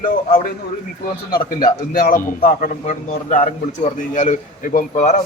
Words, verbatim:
അവിടെ ഒന്നും ഒരു ഇൻഫ്ലുവൻസും നടക്കില്ല. ഇന്നയാളെ പുറത്താക്കണം എന്ന് പറഞ്ഞാൽ ആരെങ്കിലും വിളിച്ചു പറഞ്ഞു കഴിഞ്ഞാൽ ഇപ്പം പ്രധാന